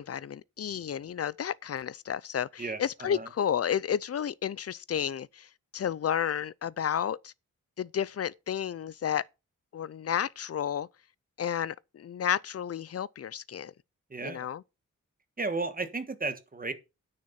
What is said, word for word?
vitamin E and, you know, that kind of stuff. So Yeah. it's pretty Uh-huh. cool. It, it's really interesting to learn about the different things that were natural and naturally help your skin, you Yeah. know? Yeah, well, I think that that's great.